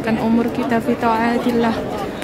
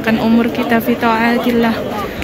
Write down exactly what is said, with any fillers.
Kan umur kita fi ta'atillah